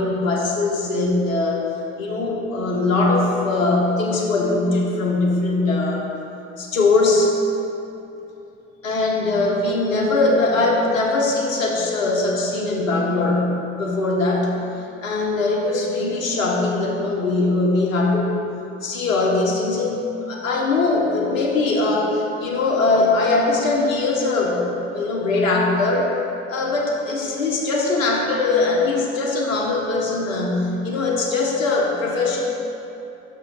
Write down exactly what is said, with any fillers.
buses and uh, you know a lot of uh, things were looted from different uh, stores. And uh, we never uh, I've never seen such uh, such scene in Bangalore before that. And uh, it was really shocking that no we we had to see all these things. And I know maybe uh, you know uh, I understand he is a you know great actor, uh, but he's, he's just an actor, uh, and he's just a normal person, uh, you know it's just a profession.